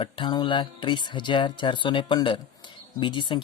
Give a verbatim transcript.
અઠ્ઠાણું લાખ ત્રીસ હજાર ચારસો ને પંદર, બીજી સંખ્યા